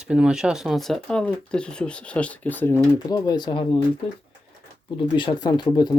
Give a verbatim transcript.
Нема часу на це, але все ж таки все рівно мені подобається, гарно летить. Буду більше акцент робити